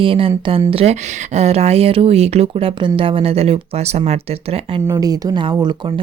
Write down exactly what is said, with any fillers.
ಏನಂತಂದರೆ ರಾಯರು ಈಗಲೂ ಕೂಡ ಬೃಂದಾವನದಲ್ಲಿ ಉಪವಾಸ ಮಾಡ್ತಿರ್ತಾರೆ. ಆ್ಯಂಡ್ ನೋಡಿ, ಇದು ನಾವು ಉಳ್ಕೊಂಡ